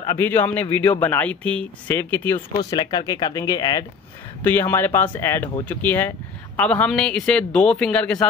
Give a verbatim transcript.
अभी जो हमने वीडियो बनाई थी, सेव की थी, उसको सिलेक्ट करके कर देंगे ऐड। तो ये हमारे पास ऐड हो चुकी है। अब हमने इसे दो फिंगर के साथ